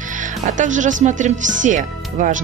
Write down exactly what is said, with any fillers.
А также рассмотрим все важные